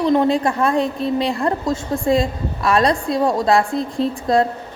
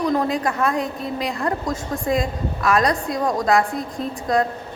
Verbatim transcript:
उन्होंने कहा है कि मैं हर पुष्प से आलस्य व उदासी खींचकर